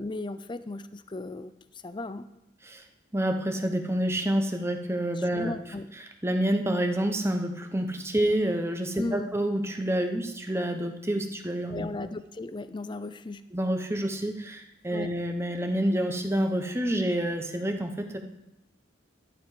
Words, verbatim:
Mais en fait, moi, je trouve que ça va, hein. Ouais, après ça dépend des chiens. C'est vrai que, bah, Sûrement, ouais. la mienne, par exemple, c'est un peu plus compliqué, heu, je sais pas Mmh. toi où tu l'as eu, si tu l'as adoptée ou si tu l'as eu Ouais, en on l'a adoptée, ouais, dans un refuge. dans un refuge aussi Ouais. et mais la mienne vient aussi d'un refuge et heu, c'est vrai qu'en fait